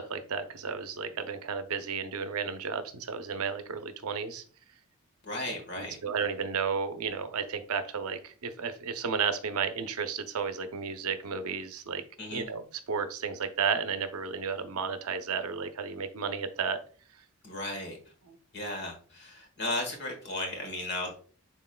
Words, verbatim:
like that because I was like I've been kind of busy and doing random jobs since I was in my like early twenties. Right, And right. so I don't even know, you know, I think back to like if if, if someone asks me my interest, it's always like music, movies, like, you Mhm. know, sports, things like that. And I never really knew how to monetize that or like how do you make money at that. Right. Yeah. No, that's a great point. I mean, now